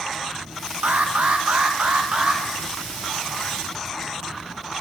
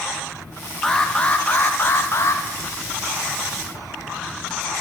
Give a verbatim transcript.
(no speech)